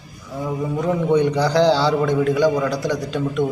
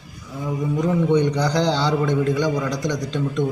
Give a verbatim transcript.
முருகன் கோயிலுக்காக ஆறுபடை வீடுகளை ஒரு இடத்துல திட்டமிட்டு